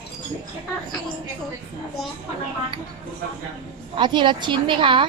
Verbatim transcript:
เอาทีละชิ้นไหมคะ